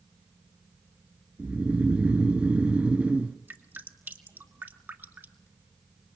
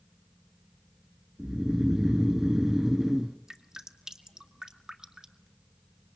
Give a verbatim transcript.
(no speech)